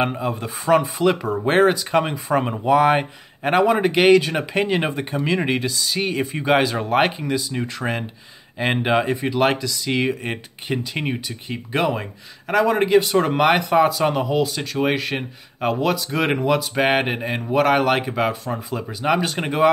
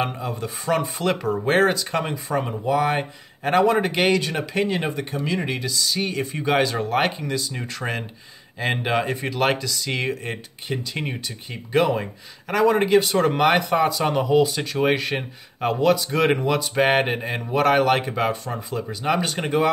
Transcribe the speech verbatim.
of the front flipper, where it's coming from and why, and I wanted to gauge an opinion of the community to see if you guys are liking this new trend and uh, if you'd like to see it continue to keep going. And I wanted to give sort of my thoughts on the whole situation, uh, what's good and what's bad, and, and what I like about front flippers. Now I'm just going to go out